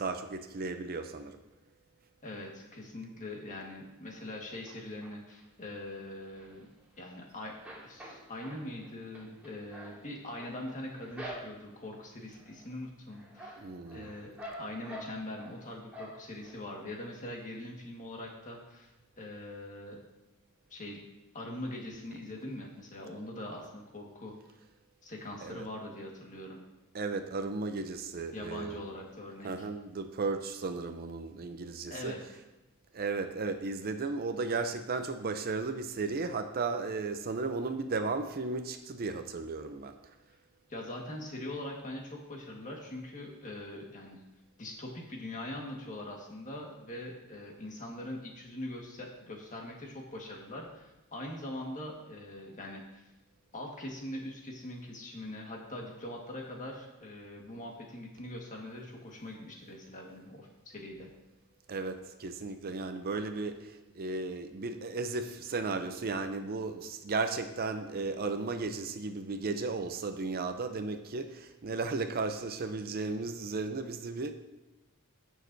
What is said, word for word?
daha çok etkileyebiliyor sanırım. Evet, kesinlikle. Yani mesela şey serilerini eee, yani ay, ayna mıydı? Eee, bir aynadan bir tane kadın çıkıyordu. Korku serisi ismini unuttum. Eee Hmm. Ayna mı Çember mi? O tarz bir korku serisi vardı. Ya da mesela gerilim filmi olarak da eee, şey Arınma Gecesi'ni izledin mi? Mesela onda da aslında korku sekansları Evet. vardı diye hatırlıyorum. Evet, Arınma Gecesi. Yabancı olarak da Hı örnek. hı, The Purge sanırım onun İngilizcesi. Evet. Evet, evet izledim. O da gerçekten çok başarılı bir seri. Hatta e, sanırım onun bir devam filmi çıktı diye hatırlıyorum ben. Ya zaten seri olarak bence çok başarılılar çünkü e, yani distopik bir dünyayı anlatıyorlar aslında ve e, insanların iç yüzünü göster göstermekte çok başarılılar. Aynı zamanda e, yani alt kesimle üst kesimin kesişimini hatta diplomatlara kadar e, bu muhabbetin gittiğini göstermeleri çok hoşuma gitmiştir mesela benim o seride. Evet, kesinlikle yani böyle bir e, bir ezif senaryosu yani bu gerçekten e, arınma gecesi gibi bir gece olsa dünyada demek ki nelerle karşılaşabileceğimiz üzerine bizi bir